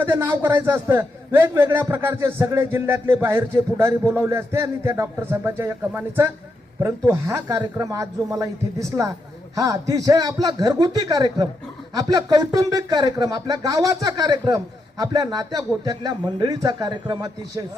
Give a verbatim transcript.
नाव करायचं असतं. वेगवेगळ्या प्रकारचे सगळे जिल्ह्यातले बाहेरचे पुढारी बोलावले असते आणि त्या डॉक्टर साहेबांच्या या कमानीचा. परंतु हा कार्यक्रम आज जो मला इथे दिसला हा अतिशय आपला घरगुती कार्यक्रम, आपला कौटुंबिक कार्यक्रम, आपल्या गावाचा कार्यक्रम, आपल्या नात्या गोत्यातल्या मंडळीचा कार्यक्रम अतिशय